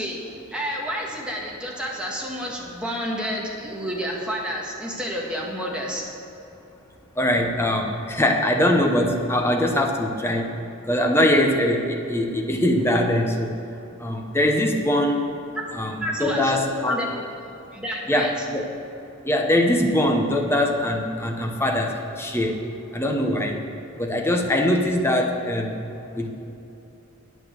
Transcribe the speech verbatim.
Uh, why is it that the daughters are so much bonded with their fathers instead of their mothers? All right. Um, I don't know, but I'll, I'll just have to try because I'm not yet in that. And so um, there is this bond. Um, daughters. And, yeah, yeah. There is this bond daughters and, and, and fathers share. I don't know why, but I just I noticed that um, with